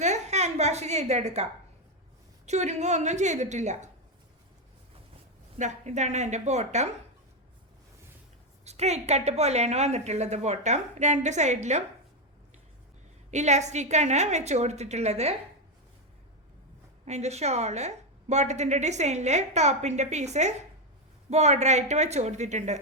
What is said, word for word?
Hand wash ചെയ്തെടുക്കാം. ചുരുങ്ങുമൊന്നും ചെയ്തിട്ടില്ല. ഇതാണ് എൻ്റെ ബോട്ടം. സ്ട്രെയിറ്റ് കട്ട് പോലെയാണ് വന്നിട്ടുള്ളത് ബോട്ടം. രണ്ട് സൈഡിലും ഇലാസ്റ്റിക്കാണ് വെച്ച് കൊടുത്തിട്ടുള്ളത്. അതിൻ്റെ ഷോള് ബോട്ടത്തിൻ്റെ ഡിസൈനിൽ ടോപ്പിൻ്റെ പീസ് ബോർഡറായിട്ട് വെച്ച് കൊടുത്തിട്ടുണ്ട്.